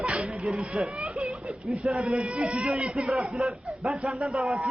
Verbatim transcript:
Gelmişler. Üç sene bile üç çocuğu yetim bıraktılar. Ben senden davacıyım.